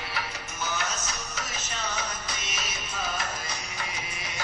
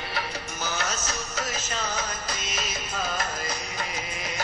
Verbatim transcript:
(no speech)